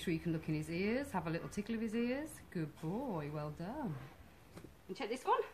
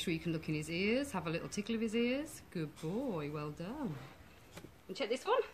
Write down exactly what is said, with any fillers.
You can look in his ears, have a little tickle of his ears. Good boy, well done. And check this one.